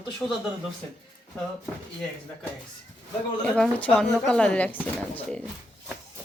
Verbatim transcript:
তো সোজা ধরে ধরছেন তো ইয়ে দেখা গেছে এবার হচ্ছে অন্য কালারের অ্যাক্সিডেন্ট আছে